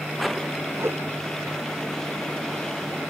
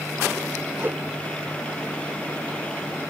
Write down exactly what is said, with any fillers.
(no speech)